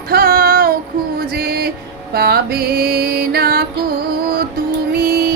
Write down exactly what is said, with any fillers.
কোথাও খুঁজে পাবে না কো তুমি।